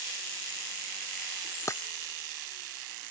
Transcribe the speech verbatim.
(no speech)